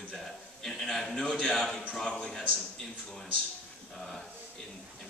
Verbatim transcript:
that. And, and I have no doubt he probably had some influence uh, in, in